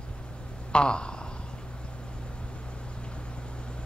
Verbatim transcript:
啊。